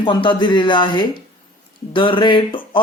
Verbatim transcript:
कोणता दिलेला आहे, द रेट